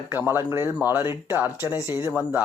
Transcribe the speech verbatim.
கமலங்களில் மலரிட்டு அர்ச்சனை செய்து வந்தார்.